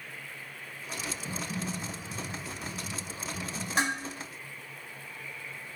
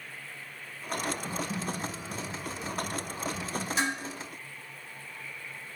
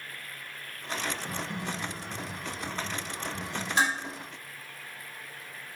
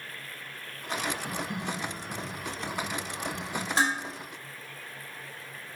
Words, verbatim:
(no speech)